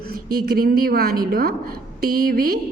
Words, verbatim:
ఈ క్రింది వానిలో టీవీ